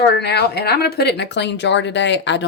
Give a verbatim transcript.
starting out, and I'm going to put it in a clean jar today. I don't